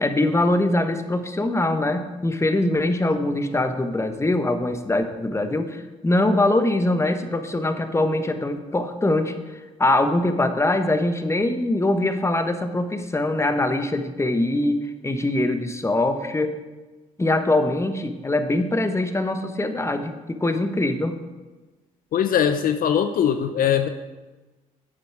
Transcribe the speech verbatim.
é bem valorizado esse profissional, né? Infelizmente, alguns estados do Brasil, algumas cidades do Brasil, não valorizam, né, esse profissional que atualmente é tão importante. Há algum tempo atrás, a gente nem ouvia falar dessa profissão, né? Analista de T I, engenheiro de software, e atualmente ela é bem presente na nossa sociedade. Que coisa incrível. Pois é, você falou tudo. É,